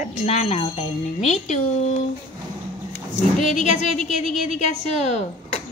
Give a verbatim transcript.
না না ও টাইম নেই। মিটু মিটু এদিকে আসো, এদিকে এদিকে এদিকে আসো।